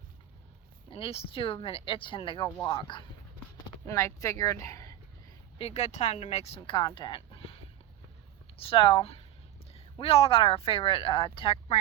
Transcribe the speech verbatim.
And these two have been itching to go walk. And I figured it'd be a good time to make some content. So, we all got our favorite uh, tech brand.